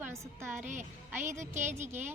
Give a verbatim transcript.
ಬಳಸುತ್ತಾರೆ. ಐದು ಕೆಜಿಗೆ